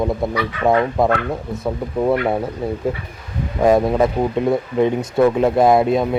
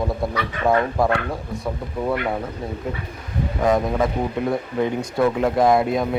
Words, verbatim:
അതുപോലെ തന്നെ ഈ പ്രാവും പറന്ന് റിസൾട്ട് പ്രൂവൻ്റാണ്. നിങ്ങൾക്ക് നിങ്ങളുടെ കൂട്ടിൽ ബ്രീഡിംഗ് സ്റ്റോക്കിലൊക്കെ ആഡ് ചെയ്യാൻ